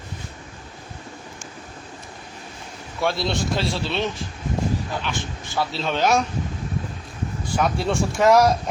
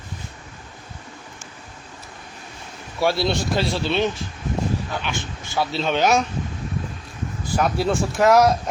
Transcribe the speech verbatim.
কয়দিন ওষুধ খাইছো তুমি? সাত দিন হবে। হ্যাঁ, সাত দিন ওষুধ খাওয়া